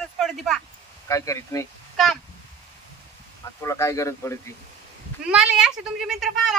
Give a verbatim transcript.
पडती बा काय करीत नाही काम. आता तुला काय गरज पडती? मला अशी तुमचे मित्र पाहा